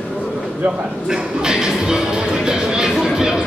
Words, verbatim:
Johan.